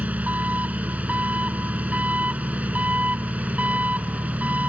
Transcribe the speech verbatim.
(no speech)